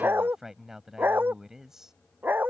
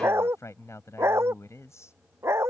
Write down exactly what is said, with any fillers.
I'm not frightened now that I know who it is.